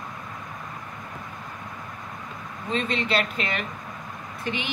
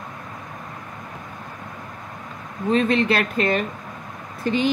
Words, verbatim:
we will get here three